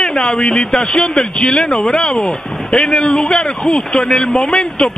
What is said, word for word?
Habilitación del chileno Bravo, en el lugar justo, en el momento